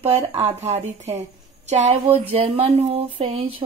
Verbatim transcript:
पर आधारित है, चाहे वो जर्मन हो, फ्रेंच हो